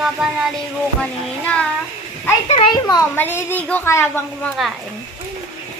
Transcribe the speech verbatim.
Nga pa naligo kanina. Ay, try mo. Maliligo ka habang kumakain.